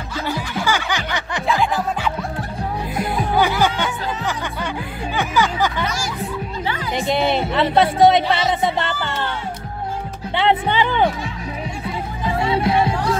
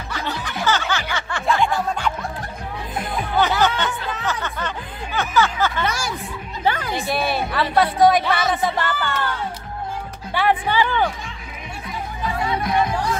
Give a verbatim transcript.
Dance! Dance! Sige, ang Pasko ay para sa bata. Dance, Maru!